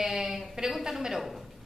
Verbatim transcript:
Eh, pregunta número uno.